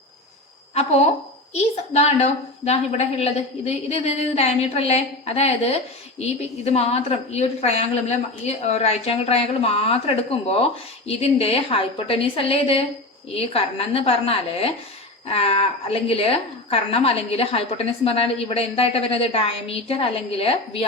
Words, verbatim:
അപ്പോൾ ഈ ഇതാണ്ടോ ഇതാ ഇവിടെ ഉള്ളത് ഇത് ഇത് ഇത് ഡയമീറ്റർ അല്ലേ, അതായത് ഈ ഇത് മാത്രം ഈ ഒരു ട്രയാങ്കിൾ നമ്മൾ ഈ റൈറ്റ് ആംഗിൾ ട്രയാങ്കിൾ മാത്രം എടുക്കുമ്പോൾ ഇതിന്റെ ഹൈപ്പോട്ടനീസ് അല്ലേ ഇത്. ഈ കർണം എന്ന് പറഞ്ഞാല് അല്ലെങ്കിൽ കർണം അല്ലെങ്കിൽ ഹൈപ്പോട്ടനീസ് എന്ന് പറഞ്ഞാൽ ഇവിടെ എന്തായിട്ടാണ് വരുന്നത്, ഡയമീറ്റർ അല്ലെങ്കിൽ